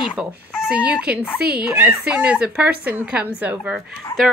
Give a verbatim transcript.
people. So you can see as soon as a person comes over, they're